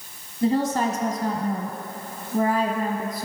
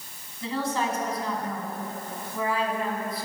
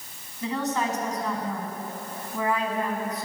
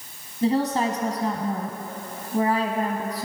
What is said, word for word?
The hillsides must not know where I have rambled so